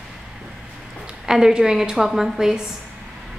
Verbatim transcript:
And they're doing a twelve month lease.